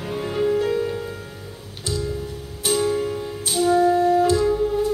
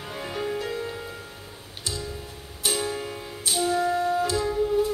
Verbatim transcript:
(no speech)